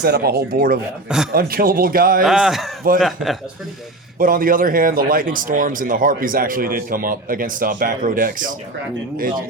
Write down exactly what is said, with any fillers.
set up a whole board of unkillable guys. But that's pretty good. But on the other hand, the Lightning Storms and the Harpies actually did come up against uh, back row decks. It,